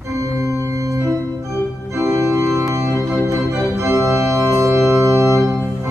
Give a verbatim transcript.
(no speech)